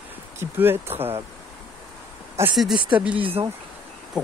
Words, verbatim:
qui peut être assez déstabilisant pour